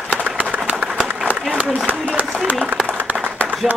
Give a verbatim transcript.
And from Studio City, John.